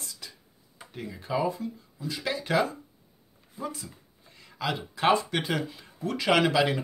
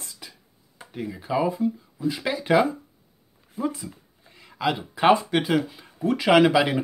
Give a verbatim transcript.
jetzt Dinge kaufen und später nutzen. Also kauft bitte Gutscheine bei den